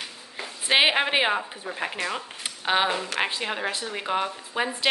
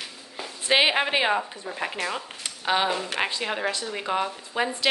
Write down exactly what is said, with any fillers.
Today I have a day off because we're packing out. Um, I actually have the rest of the week off. It's Wednesday.